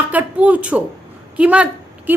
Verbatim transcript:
akan pucuk. Kima